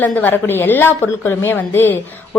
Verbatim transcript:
இருந்து வரக்கூடிய எல்லா பொருட்களுமே வந்து